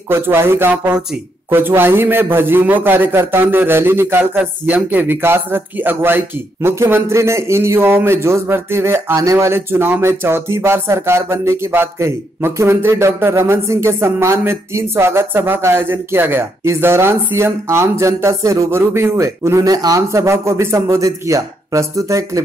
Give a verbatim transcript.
कोचवाही गांव पहुंची। कोचवाही में भाजयुमो कार्यकर्ताओं ने रैली निकालकर सीएम के विकास रथ की अगुवाई की। मुख्यमंत्री ने इन युवाओं में जोश भरते हुए आने वाले चुनाव में चौथी बार सरकार बनने की बात कही। मुख्यमंत्री डॉक्टर रमन सिंह के सम्मान में तीन स्वागत सभा का आयोजन किया गया। इस दौरान सीएम आम जनता से रूबरू भी हुए। उन्होंने आम सभा को भी संबोधित किया। प्रस्तुत है क्लिप।